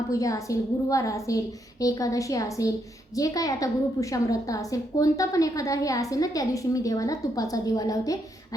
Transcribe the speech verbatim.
पूजा असेल, गुरुवार असेल, एकादशी असेल, जे काय आता गुरुपुष्यामृत असेल, कोणता पण एखादा हे असेल ना, त्या दिवशी मी देवाला तुपाचा दिवा लावते